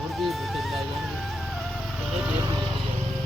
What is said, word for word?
ਹੋਰ ਵੀ ਬੂਟੇ ਲਾਏ ਜਾਣਗੇ, ਇਹ ਦੇਰ ਵੀ ਕੀਤੀ ਜਾਊਗੀ।